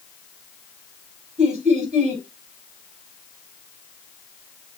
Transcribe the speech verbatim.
Hee hee hee.